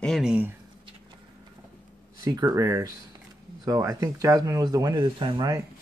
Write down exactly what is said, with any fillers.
any secret rares. So I think Jasmine was the winner this time, right?